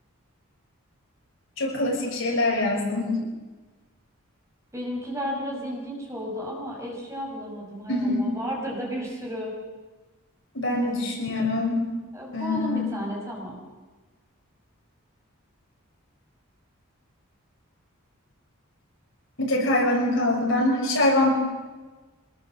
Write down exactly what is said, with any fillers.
Çok klasik şeyler yazdım. Benimkiler biraz ilginç oldu ama eşya bulamadım. Hay Allah. Vardır da bir sürü. Ben de düşünüyorum. E, bulalım bir tane, Hmm, tamam. bir tek hayvanım kaldı. Ben hiç hayvan